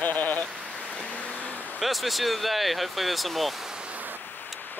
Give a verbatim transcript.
First fish of the day, hopefully there's some more.